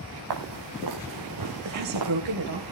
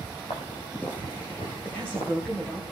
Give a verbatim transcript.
Has he broken it off?